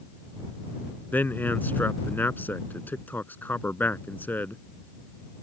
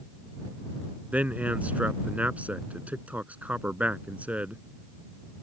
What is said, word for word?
Then Anne strapped the knapsack to Tik-Tok's copper back and said,